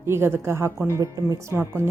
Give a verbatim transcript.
ಈಗ ಅದಕ್ಕೆ ಹಾಕ್ಕೊಂಡ್ಬಿಟ್ಟು ಮಿಕ್ಸ್ ಮಾಡ್ಕೊಂಡು